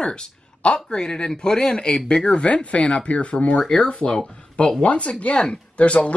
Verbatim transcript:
upgraded and put in a bigger vent fan up here for more airflow. But once again, there's a